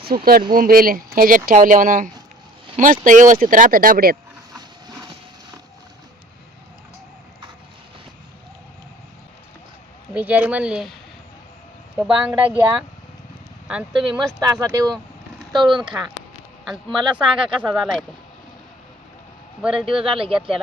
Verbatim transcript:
सुकट बोंबील ह्याच्यात ठेवल्यावर ना मस्त व्यवस्थित राहतं डाबड्यात. बिचारी म्हणली तो बांगडा घ्या आणि तुम्ही मस्त असा ते तळून खा आणि मला सांगा कसा झालाय तो. बरेच दिवस झाले घेतलेला.